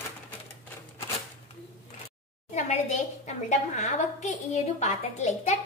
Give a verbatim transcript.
നമ്മളിതേ നമ്മളുടെ മാവൊക്കെ ഈ ഒരു പാത്രത്തിലേക്ക്